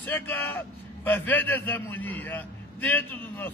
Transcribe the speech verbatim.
chegar, vai ver desarmonia dentro do nosso